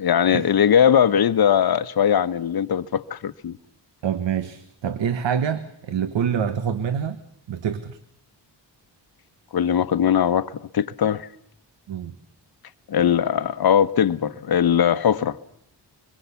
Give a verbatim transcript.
يعني الإجابة بعيدة شوية عن اللي أنت بتفكر فيه. طب ماشي، طب ايه الحاجة اللي كل ما تاخد منها بتكتر؟ كل ما أخد منها وقت تكتر. مم. ال- اه بتكبر الحفرة.